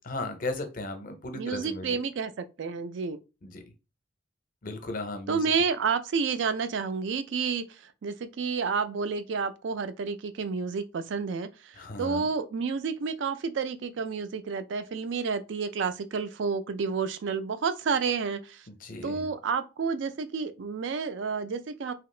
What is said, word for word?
हाँ, कह सकते हैं आप पूरी तरह से म्यूज़िक म्यूज़िक। प्रेमी कह सकते हैं। जी। जी, बिल्कुल हाँ, तो म्यूज़िक ही। मैं आपसे ये जानना चाहूँगी कि जैसे कि आप बोले कि आपको हर तरीके के म्यूज़िक पसंद हैं, हाँ, तो म्यूज़िक में काफ़ी तरीके का म्यूज़िक रहता है, फ़िल्मी रहती है, क्लासिकल, फ़ोक, डिवोशनल बहुत सारे हैं। जी। तो आपको जैसे कि मैं अ, जैसे कि हम